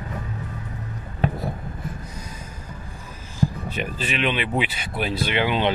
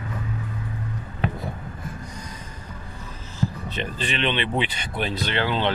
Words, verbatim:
Сейчас зеленый будет, куда-нибудь завернул.